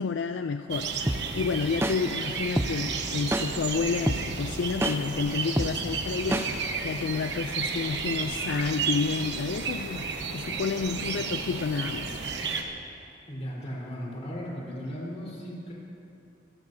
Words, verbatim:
morada mejor. Y bueno, ya tú imaginas que este, tu abuela cocina, como te entendí que vas a ir para allá, ya tendrá todo eso, así, imagino, sal, pimienta, eso se pone un retoquito nada más. Ya, claro, bueno, por ahora recapitulando, sí,